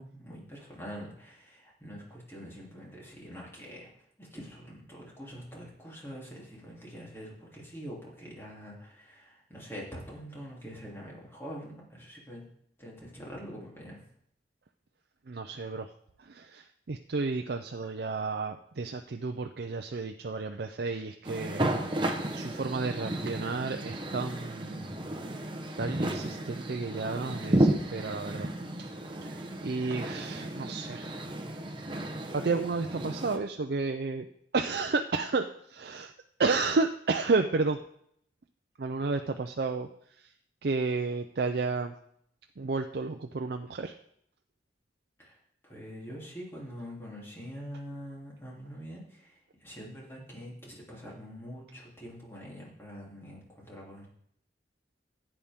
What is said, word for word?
muy personal, no es cuestión de simplemente decir, no, es que, es que son todo excusas, todo excusas, es simplemente quiere hacer eso porque sí, o porque ya, no sé, está tonto, no quiere ser mi amigo mejor, no, eso simplemente tienes que hablarlo como peña. No sé, bro. Estoy cansado ya de esa actitud porque ya se lo he dicho varias veces y es que su forma de reaccionar es tan, tan insistente que ya me desespera, la verdad. Y no sé. ¿A ti alguna vez te ha pasado eso que... Perdón. ¿Alguna vez te ha pasado que te haya vuelto loco por una mujer? Pues yo sí, cuando conocí a, a mi novia, sí es verdad que quise pasar mucho tiempo con ella, en plan, en cuanto la conocí.